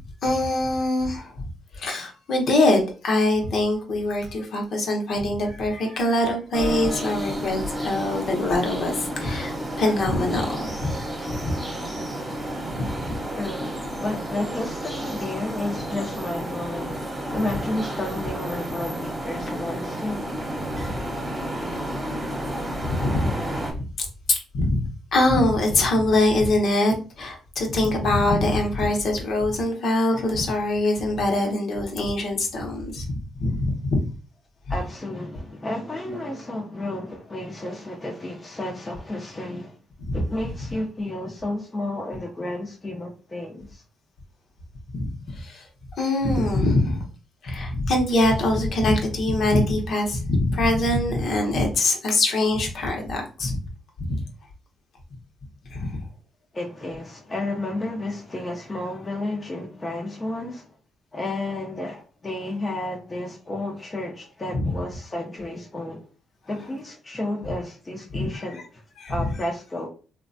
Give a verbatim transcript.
Um, we did. I think we were too focused on finding the perfect gelato place. No regrets though. The gelato was phenomenal. True. But the instant beer is just mind-blowing. I'm actually stumbling over blood meters honestly. Oh, it's humbling, isn't it? To think about the empires that rose and fell, the stories embedded in those ancient stones. Absolutely. I find myself drawn to places with a deep sense of history. It makes you feel so small in the grand scheme of things. Mm. And yet also connected to humanity past, present, and it's a strange paradox. It is. I remember visiting a small village in France once, and they had this old church that was centuries old. The priest showed us this ancient uh, fresco,